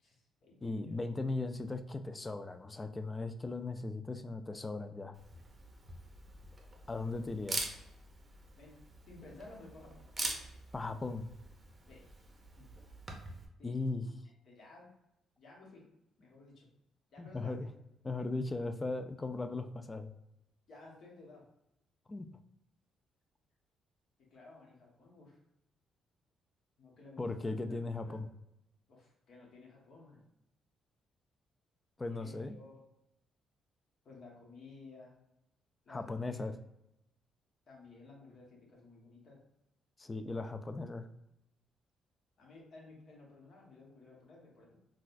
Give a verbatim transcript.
Y veinte milloncitos que te sobran, o sea, que no es que los necesites, sino te sobran ya. ¿A dónde te irías? Sin pensar, voy para Japón. Y, Este, ya, ya me fui, mejor dicho. Ya me mejor, desperté. mejor dicho, ya está comprando los pasajes. Ya estoy endeudado. Y claro, man, y Japón, uf, no que le ¿Por qué? ¿Qué tiene Japón? uf, que no tiene Japón, man. Pues no sé, Primero, pues la comida, las mujeres, japonesas. también las mujeres asiáticas son muy bonitas. Sí, y las japonesas. A mí, en, mi, en lo personal, a mí las mujeres japonesas me parecen